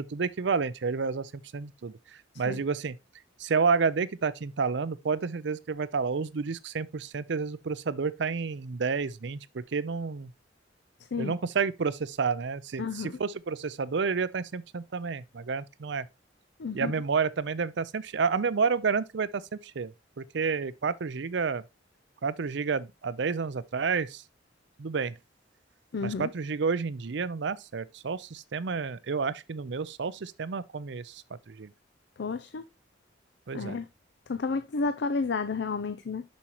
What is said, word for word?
tudo equivalente, aí ele vai usar cem por cento de tudo. Mas Sim. digo assim, se é o H D que está te entalando, pode ter certeza que ele vai estar lá. O uso do disco cem por cento e às vezes o processador está em dez, vinte, porque não, ele não consegue processar, né? Se, uhum. se fosse o processador, ele ia estar em cem por cento também, mas garanto que não é. Uhum. E a memória também deve estar sempre cheia. A, a memória eu garanto que vai estar sempre cheia, porque quatro gigas há dez anos atrás, tudo bem. Mas uhum. quatro gigas hoje em dia não dá certo. Só o sistema, eu acho que no meu, só o sistema come esses quatro gigas. Poxa. Pois é. é. Então tá muito desatualizado realmente, né?